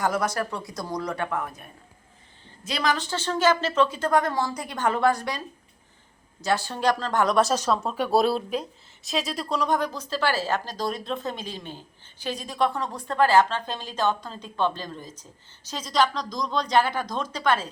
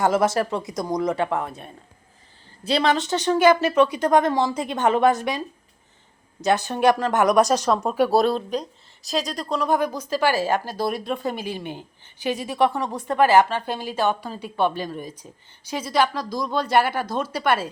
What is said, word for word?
ভালোবাসার প্রকৃত মূল্যটা পাওয়া যায় না। যে মানুষটার সঙ্গে আপনি প্রকৃতভাবে মন থেকে ভালোবাসবেন, যার সঙ্গে আপনার ভালোবাসার সম্পর্ক গড়ে উঠবে, সে যদি কোনোভাবে বুঝতে পারে আপনি দরিদ্র ফ্যামিলির মেয়ে, সে যদি কখনো বুঝতে পারে আপনার ফ্যামিলিতে অর্থনৈতিক প্রবলেম রয়েছে, সে যদি আপনার দুর্বল জায়গাটা ধরতে পারে,